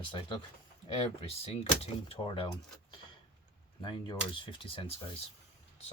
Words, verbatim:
It's like, look, every single thing tore down. nine euros fifty cents, guys.